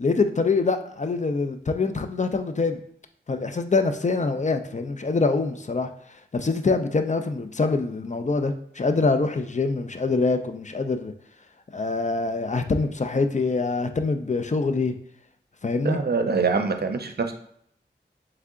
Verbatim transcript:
لقيت الطريق لا، قال لي الطريق اللي انت خدته ده هتاخده تاني. فالاحساس ده نفسيا انا وقعت، فاهمني، مش قادر اقوم الصراحه، نفسيتي تعبت يا ابني قوي بسبب الموضوع ده، مش قادر اروح الجيم، مش قادر اكل، مش قادر آه، اهتم بصحتي، اهتم بشغلي، فاهمني. لا لا لا يا عم، ما تعملش في نفسك